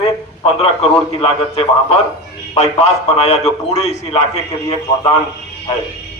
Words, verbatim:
पंद्रह करोड़ की लागत से वहां पर बाईपास बनाया, जो पूरे इस इलाके के लिए एक वरदान है।